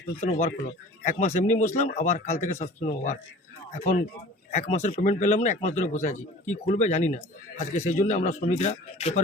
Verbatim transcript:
Subscription work হলো, এক মাস এমনি বসলাম, আবার কাল থেকে সাবস্ক্রিপশন ওয়ার্ক। এখন এক মাসের পেমেন্ট পেলাম না, এক মাস ধরে বসে আছি, কী খুলবে জানি না। আজকে সেই জন্য আমরা শ্রমিকরা পেপার